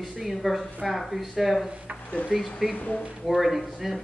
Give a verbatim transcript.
You see in verses five through seven that these people were an example.